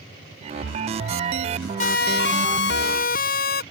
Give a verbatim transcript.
(no speech)